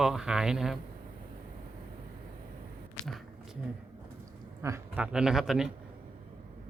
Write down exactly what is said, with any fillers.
ก็หายนะครับโอเคอ่ะตัดแล้วนะครับตอนนี้